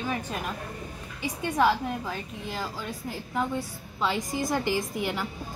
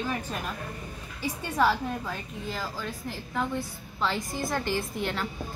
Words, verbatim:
मिर्च है ना, इसके साथ मैंने वाइट लिया और इसने इतना कोई स्पाइसी सा टेस्ट दिया ना